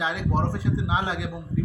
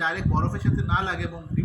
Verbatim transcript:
direct বরফের সাথে না লাগে এবং